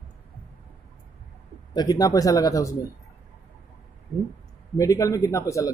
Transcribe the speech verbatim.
तो कितना पैसा लगा था उसमें? मेडिकल में कितना पैसा लगा?